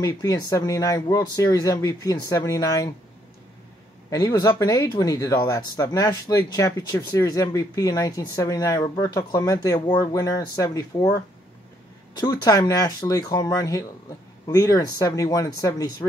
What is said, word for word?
M V P in seventy-nine, World Series M V P in seventy-nine. And he was up in age when he did all that stuff. National League Championship Series M V P in nineteen seventy-nine. Roberto Clemente Award winner in seventy-four. Two-time National League home run leader in seventy-one and seventy-three.